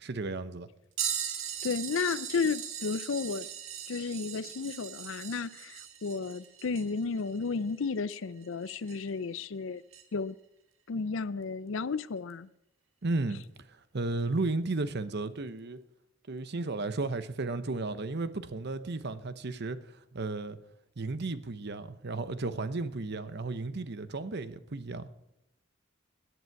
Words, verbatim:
是这个样子的。对，那就是比如说我就是一个新手的话，那我对于那种露营地的选择是不是也是有不一样的要求啊？嗯，呃，露营地的选择对于对于新手来说还是非常重要的，因为不同的地方它其实呃营地不一样，然后这环境不一样，然后营地里的装备也不一样。